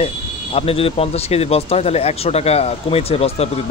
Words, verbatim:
আপনি যদি পঞ্চাশ কেজি বস্তা হয় তাহলে একশো টাকা কমেছে বস্তার প্রতি।